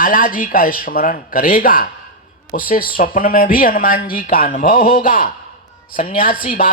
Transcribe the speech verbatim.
बालाजी का स्मरण करेगा उसे स्वप्न में भी हनुमान जी का अनुभव होगा। सन्यासी